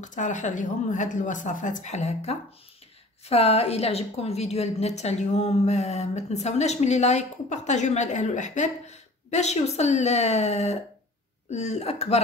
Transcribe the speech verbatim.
نقترح عليهم هاد الوصفات بحال هكا. فإلا عجبكم الفيديو البنات تاع اليوم ما تنساوناش ملي لايك وبارطاجيو مع الاهل والاحباب باش يوصل لاكبر